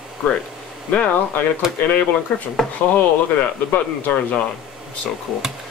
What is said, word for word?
Great. Now I'm going to click Enable Encryption. Oh, look at that. The button turns on. So cool.